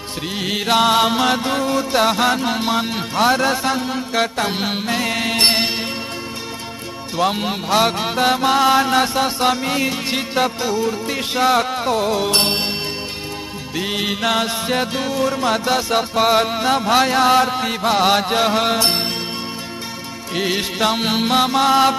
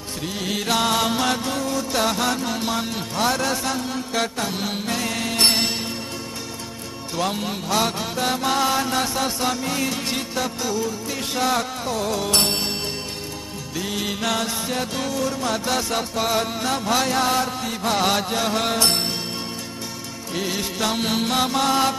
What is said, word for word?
श्री राम दूत हनुमन हर संकटं मे त्वं भक्त मानस समीक्षित पूर्ति शक्तो दीनस्य दूर्मदश पद्म भयार्ति भाजः इष्टं मम